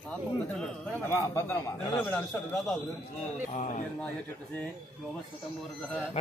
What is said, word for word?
भद्रमा भद्रमा